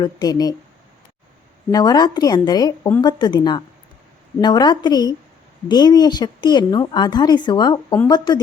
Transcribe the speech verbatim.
ಹೇಳುತ್ತೇನೆ. ನವರಾತ್ರಿ ಅಂದರೆ ಒಂಬತ್ತು ದಿನ. ನವರಾತ್ರಿ ದೇವಿಯ ಶಕ್ತಿಯನ್ನು ಆಧರಿಸುವ ಒಂಬತ್ತು